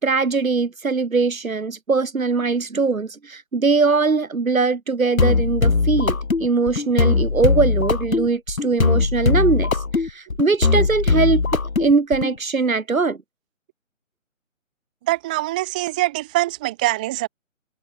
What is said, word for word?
Tragedies, celebrations, personal milestones, they all blur together in the feed. Emotional overload leads to emotional numbness, which doesn't help in connection at all. That numbness is a defense mechanism.